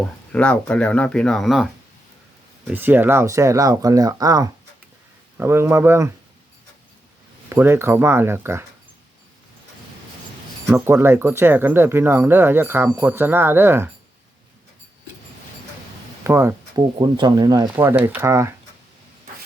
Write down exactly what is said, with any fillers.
เล่ากันแล้วเนาะพี่น้องเนาะไปเสียเล่าแซ่เล่ากันแล้วอ้าวมาเบิ่งมาเบิ่งผู้ใดเข้ามาแล้วกะมากดไลค์กดแชร์กันเด้อพี่น้องเด้ออย่าขามโฆษณาเด้อพ่อปูขุนช่องหน่อยๆพ่อได้ค่า